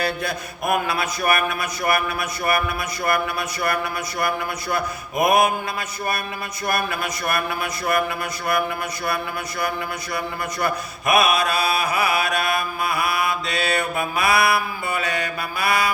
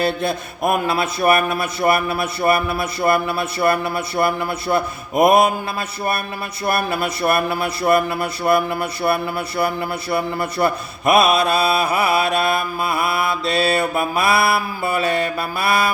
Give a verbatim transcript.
ओम नमः शिवाय नमः शिवाय नमः शिवाय नमः शिवाय नमः शिवाय नमः शिवाय नमः शिवाय ओम नमः शिवाय नमः शिवाय नमः शिवाय नमः शिवाय नमः शिवाय नमः शिवाय नमः शिवाय नमः शिवाय नमः शिवाय हर हर महादेव बम बोले बम